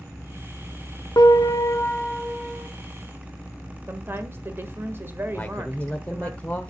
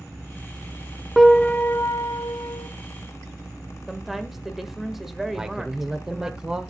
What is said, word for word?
Sometimes the difference is very Why marked. Why couldn't he let them make coffee?